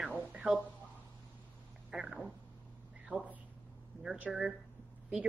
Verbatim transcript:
know, help, I don't know, help nurture, feed your